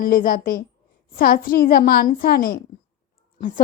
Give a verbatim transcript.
मानले जाते. सासरी जा माणसाने